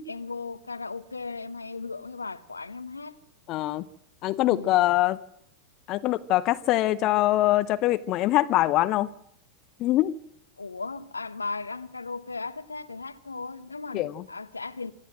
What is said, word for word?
Em vô karaoke em hay lựa cái bài của anh em hát. Ờ, anh có được uh, anh có được uh, cát xê cho cho cái việc mà em hát bài của anh không? Ủa, à, bài đăng karaoke ai thích hát thì hát thôi. Nếu mà kiểu ai thì